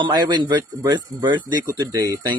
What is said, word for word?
Ma'am Irene, birth, birth, birthday ko today. Thank